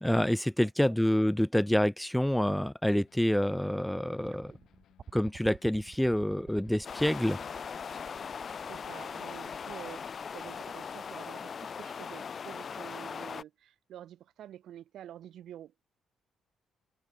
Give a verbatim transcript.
Heu et c'était le cas de de ta direction, heu, elle était, heu, comme tu l'as qualifiée, heu heu, d'espiègle? C'est ça, ouais, du coup, heu, du coup, j'avais fait en sorte de leur montrer tout ce que je faisais, malgré que le l'ordi portable est connecté à l'ordi du bureau.